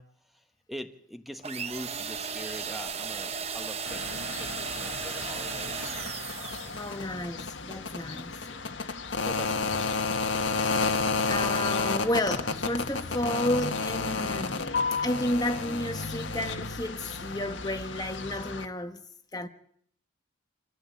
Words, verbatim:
it it gets me to move to the spirit. Uh, I'm a, I love Christmas. Christmas is my favorite holiday. Oh, nice. That's nice. What about you? Uh, well, first of all, um, I think that music can hit your brain like nothing else can.